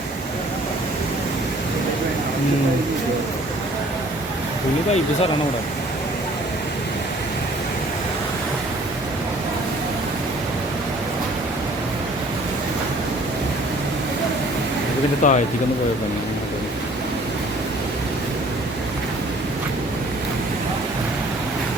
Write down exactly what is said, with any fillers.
പുലിതായി സാറാണ് അവിടെ. ഇതിൻ്റെ താഴത്തേക്കൊന്ന് പോയപ്പോൾ